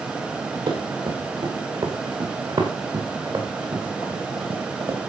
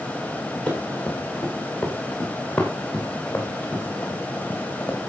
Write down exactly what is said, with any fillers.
(no speech)